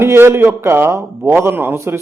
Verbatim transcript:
దానియేలు యొక్క బోధనను అనుసరిస్తూ